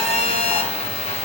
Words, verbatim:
(no speech)